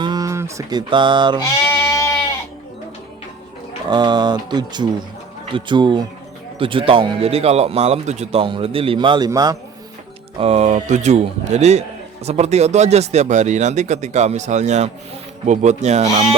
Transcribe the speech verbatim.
Hmm, sekitar uh, tujuh tujuh tujuh tong. Jadi kalau malam tujuh tong, berarti lima lima uh, tujuh. Jadi seperti itu aja setiap hari. Nanti ketika misalnya bobotnya nambah